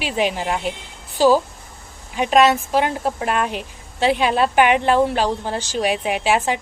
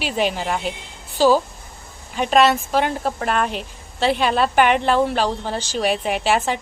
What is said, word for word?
Designer आहे. So हा transparent कपडा आहे, तर ह्याला पॅड लावून ब्लाऊज मला शिवायचा आहे. त्यासाठी